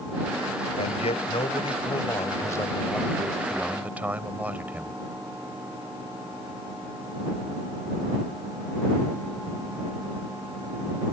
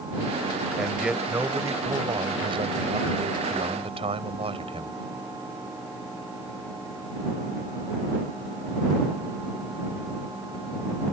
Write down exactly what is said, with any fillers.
And yet nobody prolonged his untimely death beyond the time allotted him.